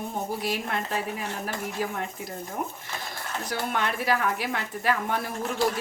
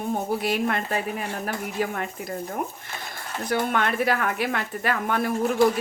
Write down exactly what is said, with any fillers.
ಮಗುಗೆ ಏನು ಮಾಡ್ತಾಯಿದ್ದೀನಿ ಅನ್ನೋದನ್ನ ವೀಡಿಯೋ ಮಾಡ್ತಿರೋದು. ಸೊ ಮಾಡ್ದಿರ ಹಾಗೆ ಮಾಡ್ತಿದ್ದೆ. ಅಮ್ಮನೂ ಊರಿಗೆ ಹೋಗಿ